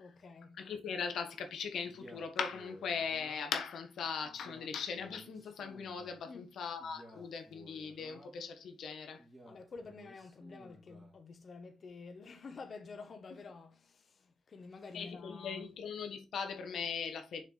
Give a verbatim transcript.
Okay. Anche se in realtà si capisce che è nel futuro, yeah. però comunque è abbastanza, ci sono delle scene abbastanza sanguinose, abbastanza yeah. crude, quindi deve un po' piacerti il genere. Yeah. Vabbè, quello per me non è un problema perché ho visto veramente la peggio roba, però quindi magari... E no... il Trono di Spade per me è la serie